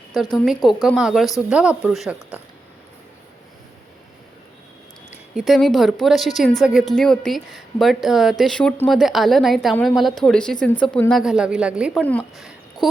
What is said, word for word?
तर तुम्ही कोकम आगळसुद्धा वापरू शकता. इथे मी भरपूर अशी चिंच घेतली होती, बट ते शूटमध्ये आलं नाही, त्यामुळे मला थोडीशी चिंच पुन्हा घालावी लागली. पण खूप